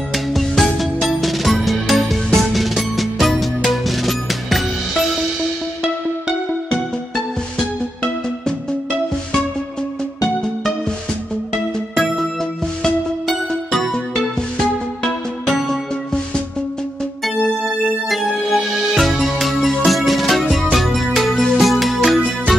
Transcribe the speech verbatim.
(no speech)